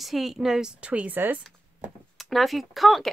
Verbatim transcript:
nose tweezers. Now if you can't get